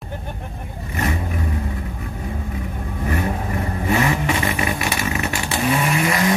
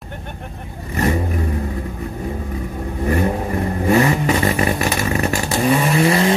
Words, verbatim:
(no speech)